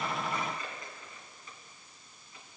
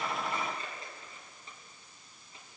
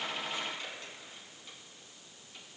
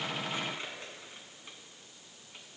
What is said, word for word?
(no speech)